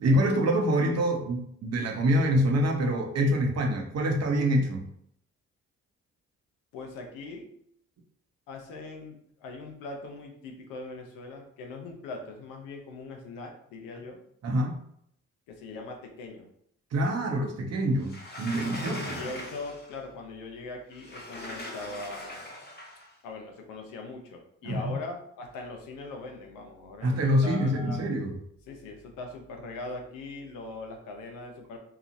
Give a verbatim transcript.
¿Y cuál es tu plato favorito de la comida venezolana, pero hecho en España? ¿Cuál está bien hecho? Pues aquí hacen, hay un plato muy típico de Venezuela, que no es un plato, es más bien como un snack, diría yo, Ajá. que se llama tequeño. Claro, los pequeños. Son Y deliciosos. eso, claro, cuando yo llegué aquí, eso no estaba, a ver, no se conocía mucho. Y Ajá. ahora hasta en los cines lo venden, vamos, ahora Hasta en eso los cines, en está, serio. sí, sí, eso está súper regado aquí, lo- las cadenas de